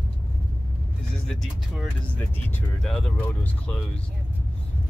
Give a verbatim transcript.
Is this the detour? This is the detour. The other road was closed.